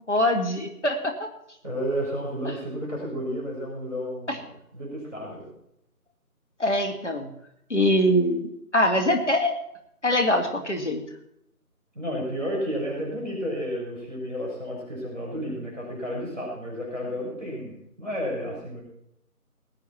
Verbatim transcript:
Pode. É, já é um vilão de segunda categoria, mas é um vilão detestável. É, então. E... Ah, mas é, é, é legal de qualquer jeito. Não, é pior que ela é até bonita é, no filme em relação à descrição dela do livro, né? Que ela tem cara de sapo, mas a cara dela não tem. Não é assim,